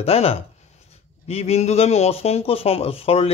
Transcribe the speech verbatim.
তাই না? পি বিন্দুগামী অসংখ্য সরল